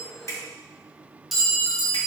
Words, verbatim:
(no speech)